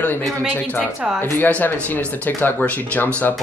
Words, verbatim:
Literally making, we were making TikTok. TikToks. If you guys haven't seen it, it's the TikTok where she jumps up